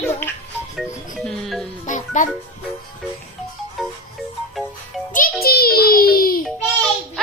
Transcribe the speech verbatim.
Hmm. Dad.